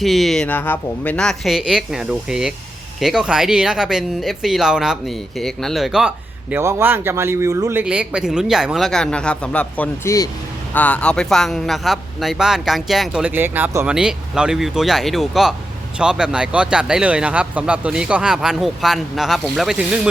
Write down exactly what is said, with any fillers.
ทีนะครับผมเป็นหน้า เค เอ็กซ์ เนี่ยดู เค เอ็กซ์ เค เอ็กซ์ ก็ขายดีนะครับเป็น เอฟ ซี เรานะครับนี่ เค เอ็กซ์ นั้นเลยก็เดี๋ยวว่างๆจะมารีวิวรุ่นเล็กๆไปถึงรุ่นใหญ่บ้างแล้วกันนะครับสำหรับคนที่อ่าเอาไปฟังนะครับในบ้านกลางแจ้งตัวเล็กๆนะครับส่วนวันนี้เรารีวิวตัวใหญ่ให้ดูก็ชอบแบบไหนก็จัดได้เลยนะครับสำหรับตัวนี้ก็ ห้าพัน หกพัน นะครับผมแล้วไปถึง หนึ่งหมื่น